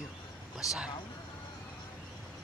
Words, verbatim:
Basah.